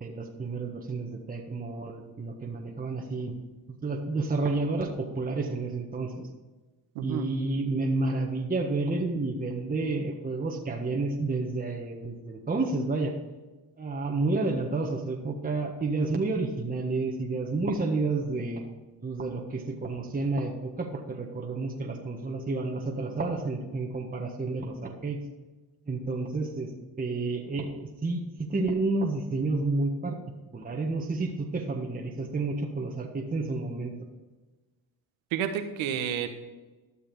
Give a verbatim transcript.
eh, las primeras versiones de Tecmo, lo que manejaban así pues, las desarrolladoras populares en ese entonces. Ujú. Y me maravilla ver el nivel de juegos que habían es- desde, desde entonces, vaya, ah, muy adelantados a su época, ideas muy originales, ideas muy salidas de, pues, de lo que se conocía en la época, porque recordemos que las consolas iban más atrasadas en, en comparación de los arcades. Entonces, este, eh, sí, sí tenían unos diseños muy particulares. No sé si tú te familiarizaste mucho con los arcades en su momento. Fíjate que